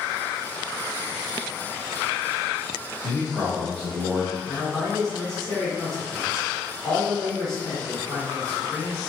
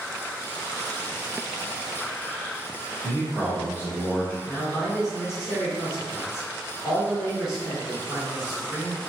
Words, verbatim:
Any problems of the Lord? Now light is a necessary consequence. All the labor spent in finding a supreme